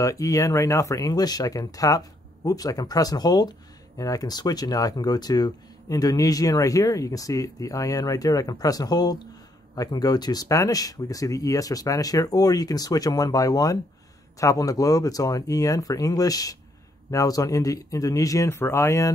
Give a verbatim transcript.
Uh, E N right now for English. I can tap, oops, I can press and hold, and I can switch it now. I can go to Indonesian right here. You can see the I N right there. I can press and hold. I can go to Spanish. We can see the E S for Spanish here, or you can switch them one by one. Tap on the globe. It's on E N for English. Now it's on Indi Indonesian for I N.